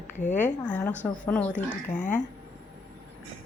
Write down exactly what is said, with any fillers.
இருக்குது, அதனால் சொஃப்னு ஊற்றிக்கிட்டு இருக்கேன்.